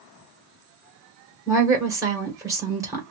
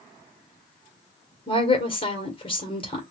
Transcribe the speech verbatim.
Margaret was silent for some time.